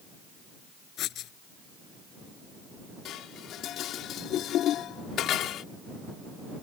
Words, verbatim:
(no speech)